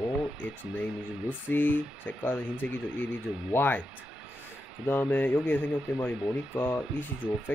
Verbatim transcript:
its name is Lucy. 색깔은 흰색이죠. It is white. 그 다음에 여기에 생략된 말이 뭐니까 it이죠.